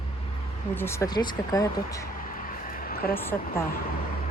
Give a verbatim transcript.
Будем смотреть, какая тут красота.